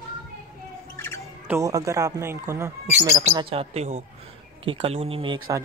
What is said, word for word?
तो अगर आप ना इनको ना उसमें रखना चाहते हो कि कॉलोनी में एक साथ